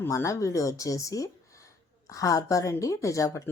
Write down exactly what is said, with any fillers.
మన వీడియో వచ్చేసి హార్బర్ అండి, నిజాంపట్నం